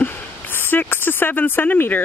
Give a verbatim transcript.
six to seven centimeters.